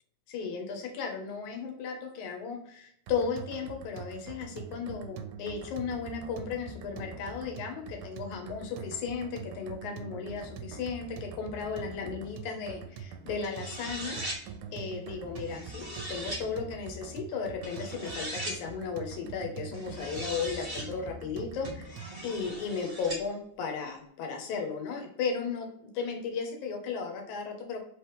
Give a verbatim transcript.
Sí, entonces, claro, no es un plato que hago todo el tiempo, pero a veces así cuando he hecho una buena compra en el supermercado, digamos que tengo jamón suficiente, que tengo carne molida suficiente, que he comprado las laminitas de, de la lasaña, eh, digo, mira, sí, tengo todo lo que necesito, de repente si me falta quizás una bolsita de queso mozzarella hoy, la compro rapidito y, y me pongo para, para hacerlo, ¿no? Pero no te mentiría si te digo que lo haga cada rato, pero